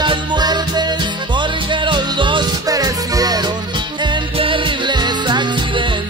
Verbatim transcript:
las muertes porque los dos perecieron en terribles accidentes.